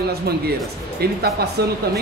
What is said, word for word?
nas mangueiras. Ele está passando também